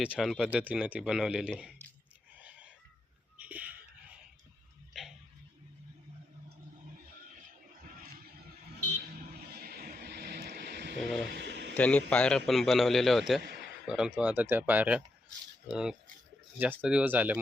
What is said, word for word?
छान पद्धतीने ती बनवलेली. त्यांनी पायऱ्या पण बनवलेल्या होत्या, परंतु आता त्या पायऱ्या जास्त दिवस झाले